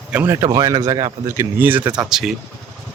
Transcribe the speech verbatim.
এমন একটা ভয়ানক জায়গায় আপনাদেরকে নিয়ে যেতে চাচ্ছি